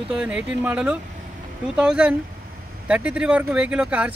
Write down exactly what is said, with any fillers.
two thousand eighteen model two thousand thirty three వరకు vehicle యొక్క